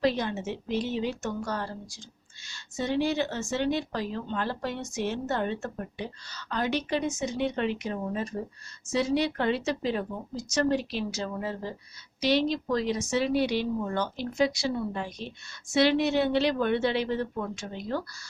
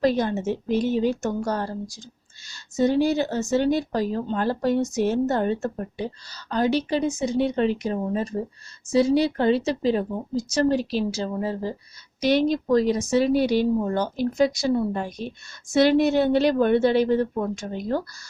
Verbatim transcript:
மலப்பையானது வெளியவே தொங்க ஆரம்பிச்சிடும். சிறுநீர் சிறுநீர் பையும் மலப்பையும் சேர்ந்து அழுத்தப்பட்டு அடிக்கடி சிறுநீர் கழிக்கிற உணர்வு, சிறுநீர் கழித்த பிறகும் மிச்சம் இருக்கின்ற உணர்வு, தேங்கி போகிற சிறுநீரின் மூலம் இன்ஃபெக்ஷன் உண்டாகி சிறுநீரகங்களே பழுதடைவது போன்றவையும்